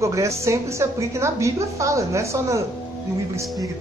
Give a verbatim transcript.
progresso sempre se aplique na Bíblia, fala, não é só no, no livro espírita.